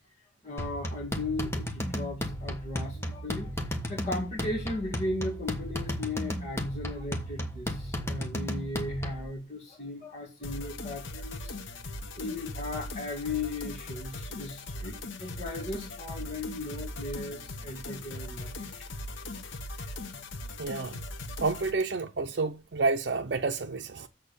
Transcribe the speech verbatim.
uh, and do jobs are drastically. The competition between the companies may accelerate this. Uh, we have to see a similar patterns in uh, aviation history. The prices are when more players enter the market. Yeah, competition also drives uh, better services.